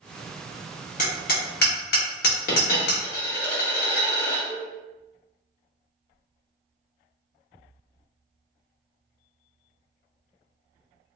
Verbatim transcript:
(no speech)